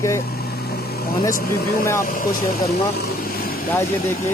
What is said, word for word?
के honest review मैं आपको शेयर करूँगा गाइस। ये देखिए